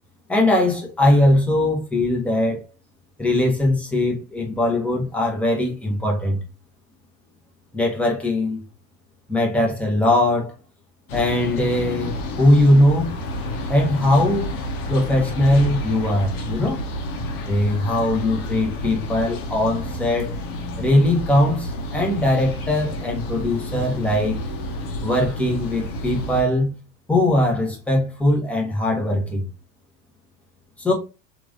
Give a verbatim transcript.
And I, s- I also feel that relationship in Bollywood are very important. Networking matters a lot, and uh, who you know and how professional you are, you know, Eh, how you treat people on set really counts, and director and producer like working with people who are respectful and hardworking. So